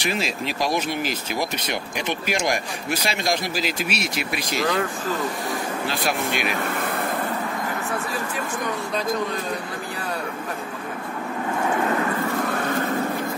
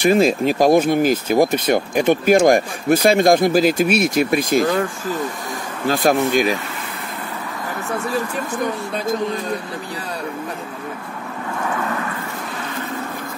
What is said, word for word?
Шины в неположенном месте. Вот и все. Это вот первое. Вы сами должны были это видеть и пресечь. Хорошо. На самом деле. Это созрел тем, что он начал на меня...